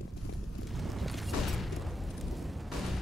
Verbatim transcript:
(no speech)